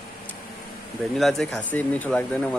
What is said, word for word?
vanilla चाहिँ खासै मिठो लाग्दैन